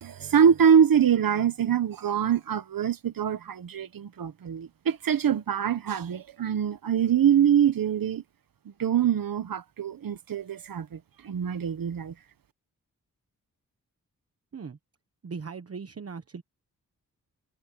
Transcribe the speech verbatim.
Sometimes I realize I have gone hours without hydrating properly. It's such a bad habit, and I really, really don't know how to instill this habit in my daily life. Hmm. Dehydration actually